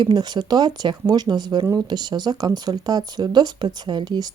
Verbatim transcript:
В подібних ситуаціях можна звернутися за консультацією до спеціаліста.